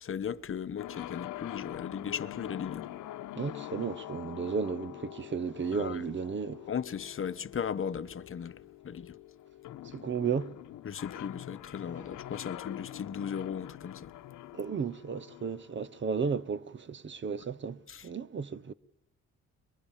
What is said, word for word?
Ça veut dire que moi qui ai Canal+, j'aurai la Ligue des Champions et la Ligue un. Ouais, c'est bien, parce que D A Z N, on a vu le prix qu'il faisait payer Ah en ouais. début d'année. Par contre, c'est- ça va être super abordable sur Canal, la Ligue C'est combien? un. Je sais plus, mais ça va être très abordable. Je crois que c'est un truc du style douze euros, un truc comme ça. Ah oui, non, ça reste très, ça reste très raisonnable pour le coup, ça c'est sûr et certain. Non, ça peut.